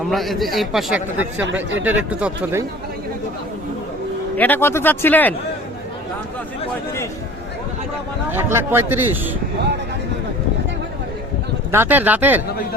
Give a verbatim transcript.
আমরা এই পাশে একটা দেখছি, আমরা এটার একটু তথ্য দেই। এটা কত চাচ্ছিলেন? এক লাখ পঁয়ত্রিশ। দাঁতের দাঁতের